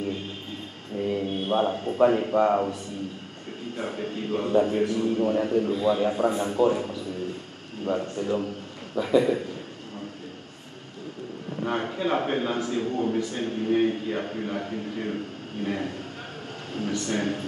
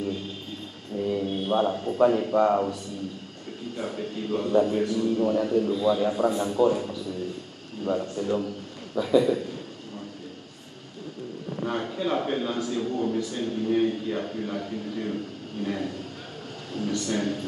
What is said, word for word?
Et voilà, faut pas ne pas aussi petit à petit, petit, à petit on est en train de le voir et apprendre encore parce que voilà, c'est l'homme. Quel appel lancez-vous aux médecins guinéens qui appuient la culture guinéenne?